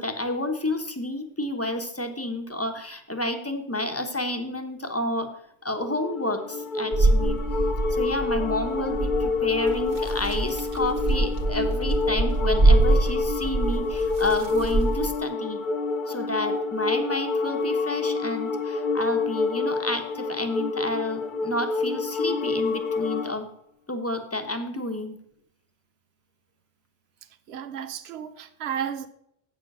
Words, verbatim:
that I won't feel sleepy while studying or writing my assignment or uh, homeworks actually. So yeah, my mom will be preparing iced coffee every time whenever she see me uh, going to study, so that my mind will be fresh and I'll be, you know, active. I mean, I'll not feel sleepy in between of the work that I'm doing. Yeah, that's true. As